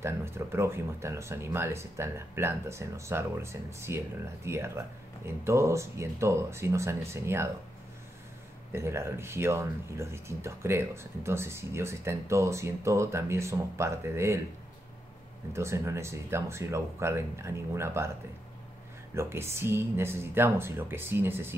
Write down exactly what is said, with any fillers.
está en nuestro prójimo, está en los animales, está en las plantas, en los árboles, en el cielo, en la tierra, en todos y en todo. Así nos han enseñado desde la religión y los distintos credos. Entonces, si Dios está en todos y en todo, también somos parte de Él. Entonces no necesitamos irlo a buscar en, a ninguna parte. Lo que sí necesitamos y lo que sí necesitamos